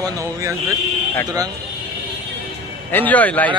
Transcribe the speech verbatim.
নবমী আসবে, সুতরাং এনজয় লাইফ।